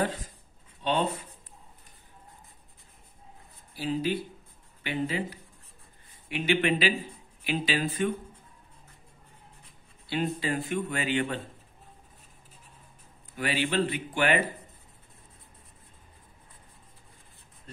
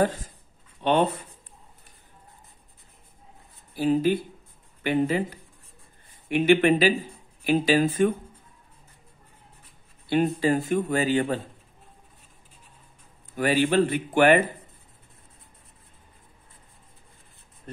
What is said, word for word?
of independent independent intensive intensive variable variable required